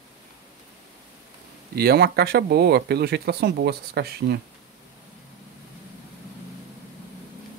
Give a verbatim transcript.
E é uma caixa boa, pelo jeito elas são boas essas caixinhas.